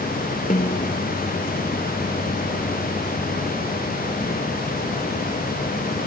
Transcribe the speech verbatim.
(no speech)